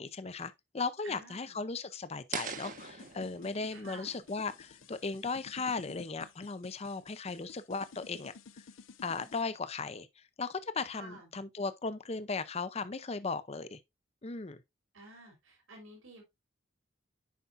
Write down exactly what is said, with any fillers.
งี้ใช่ไหมคะ เราก็ออยากจะให้เขาา รู้สึกสบายใจเนาะ เออ ไม่ได้คมา่รู้สึะ กว่าตัวเองด้อยค่า หรืออะไรอย่างเงี้ย เพราะเราไม่ชอบให้ใครรู้สึกว่าตัวเองอะ อ่า ด้อยกว่าใคร เราก็จะมาทค่ำ ทะ ำตัวกลมกลืนไปกับเขาค่ะ ไม่เคยบอกเลย อืม อา อันนี้ดี